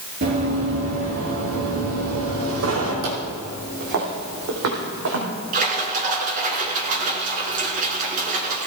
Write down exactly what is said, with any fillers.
(no speech)